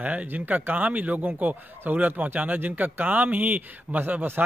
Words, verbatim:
है, जिनका काम ही लोगों को सहूलियत पहुंचाना है, जिनका काम ही